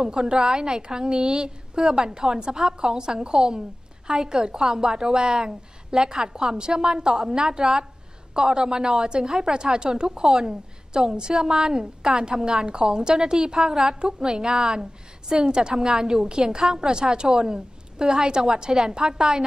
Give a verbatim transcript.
กลุ่มคนร้ายในครั้งนี้เพื่อบั่นทอนสภาพของสังคมให้เกิดความหวาดระแวงและขาดความเชื่อมั่นต่ออำนาจรัฐกอรมน.จึงให้ประชาชนทุกคนจงเชื่อมั่นการทำงานของเจ้าหน้าที่ภาครัฐทุกหน่วยงานซึ่งจะทำงานอยู่เคียงข้างประชาชนเพื่อให้จังหวัดชายแดนภาคใต้